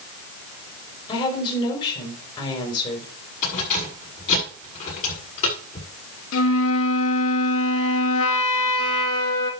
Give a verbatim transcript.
"I haven't a notion," I answered.